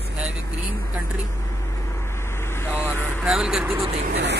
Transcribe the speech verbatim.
have a green country और travel करते को देखते रहे।